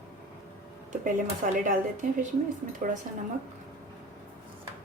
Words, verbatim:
तो पहले मसाले डाल देते हैं फिश में। इसमें थोड़ा सा नमक,